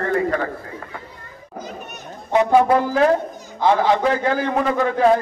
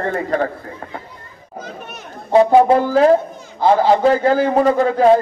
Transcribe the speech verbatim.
লিখে রাখছে কথা বললে আর আগে গেলেই মনে করে যে